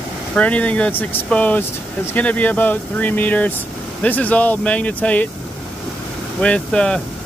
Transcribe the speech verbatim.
for anything that's exposed. It's going to be about three meters. This is all magnetite with uh,